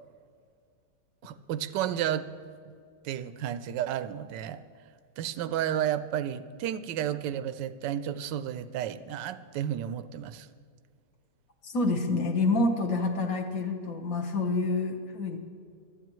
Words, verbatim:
落ち込んじゃうっていう感じがあるので、私の場合はやっぱり天気が良ければ絶対にちょっと外出たいなっていうふうに思ってます。そうですね。リモートで働いていると、まあそういうふうに